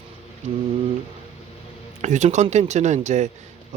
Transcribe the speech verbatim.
음, 요즘 컨텐츠는 이제